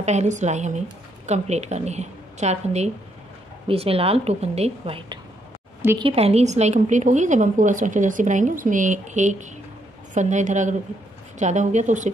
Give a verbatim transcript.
पहली सिलाई हमें कंप्लीट करनी है। चार फंदे बीच में लाल, टू फंदे वाइट। देखिए पहली सिलाई कंप्लीट होगी। जब हम पूरा स्वेटर जैसे बनाएंगे उसमें एक फंदा इधर अगर ज़्यादा हो गया तो उससे